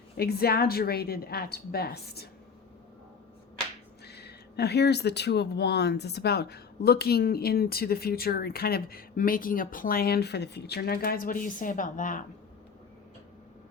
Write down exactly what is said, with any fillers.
exaggerated at best. Now here's the Two of Wands. It's about looking into the future and kind of making a plan for the future. Now guys, what do you say about that?